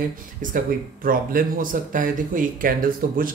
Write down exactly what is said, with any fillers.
इसका कोई प्रॉब्लम हो सकता है। देखो एक कैंडल्स तो बुझ